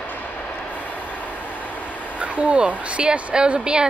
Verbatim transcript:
Cool. Sí, es, it was a bien.